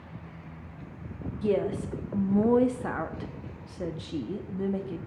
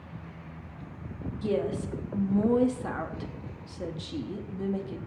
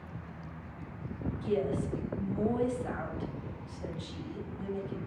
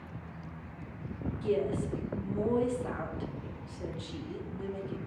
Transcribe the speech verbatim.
Yes, muy sour, said she, mimicking